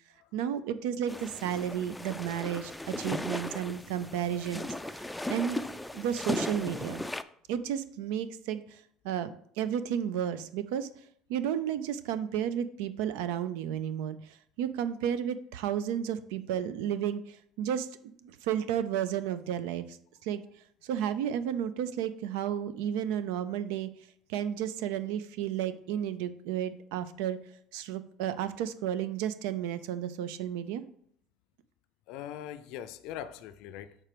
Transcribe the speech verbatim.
Now it is like the salary, the marriage, achievements, and comparisons, and the social media. It just makes like uh, everything worse because you don't like just compare with people around you anymore. You compare with thousands of people living just filtered version of their lives. It's like, so have you ever noticed like how even a normal day can just suddenly feel like inadequate after stro- uh, after scrolling just ten minutes on the social media? Uh, yes, you're absolutely right.